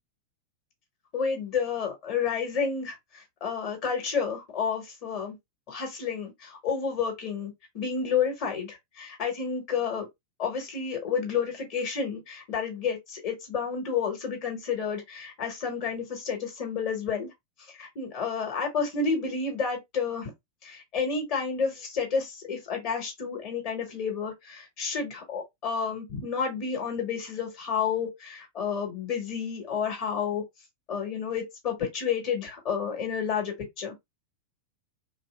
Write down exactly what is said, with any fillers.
with the rising uh, culture of uh, hustling, overworking, being glorified. I think uh, obviously with glorification that it gets, it's bound to also be considered as some kind of a status symbol as well. Uh, I personally believe that uh, any kind of status, if attached to any kind of labor, should um, not be on the basis of how uh, busy or how uh, you know it's perpetuated uh, in a larger picture.